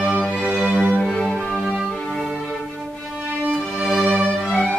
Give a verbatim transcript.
(no speech)